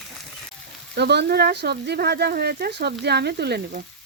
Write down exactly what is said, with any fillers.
তো বন্ধুরা সবজি ভাজা হয়েছে, সবজি আমি তুলে নিব।